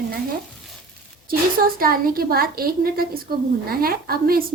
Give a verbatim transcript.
करना है। Chilli sauce डालने के बाद एक मिनट तक इसको भूनना है। अब मैं इसमें